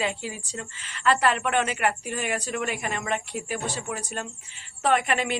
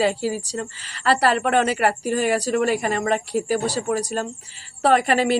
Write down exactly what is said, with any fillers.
দেখিয়ে দিচ্ছিলাম। আর তারপরে অনেক রাত্রি হয়ে গেছিলো বলে এখানে আমরা খেতে বসে পড়েছিলাম। তো এখানে